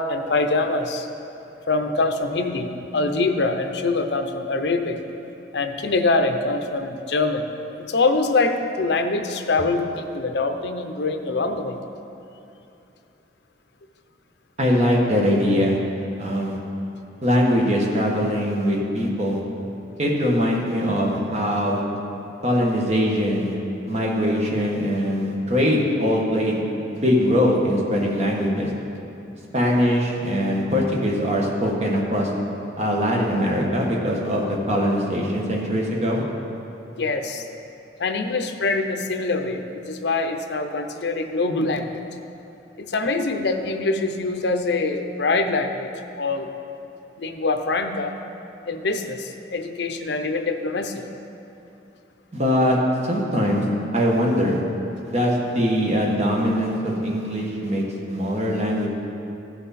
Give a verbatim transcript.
and pajamas from comes from Hindi, algebra and sugar comes from Arabic, and kindergarten comes from German. It's almost like the languages travel with people adopting and growing along the way. I like that idea. Um, Languages traveling with people. It reminds me of how colonization, migration, and trade all played big role in spreading languages. Spanish and Portuguese are spoken across uh, Latin America because of the colonization centuries ago. Yes, and English spread in a similar way, which is why it's now considered a global language. It's amazing that English is used as a bride language or lingua franca in business, education, and even diplomacy. But sometimes I wonder, does the uh, dominance of English make smaller languages